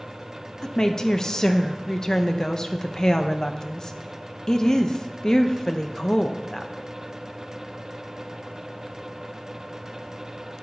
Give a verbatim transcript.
"But, my dear sir," returned the ghost, with a pale reluctance, "it is fearfully cold out."